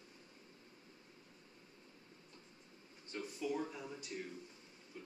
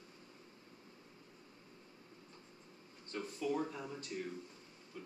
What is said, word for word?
So four comma two